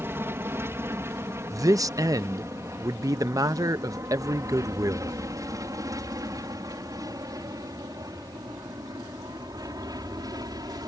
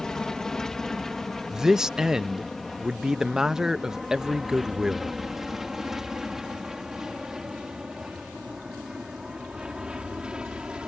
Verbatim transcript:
This end would be the matter of every good will.